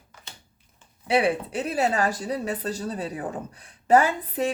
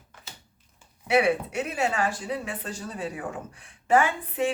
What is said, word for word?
Evet, eril enerjinin mesajını veriyorum. Ben sevgi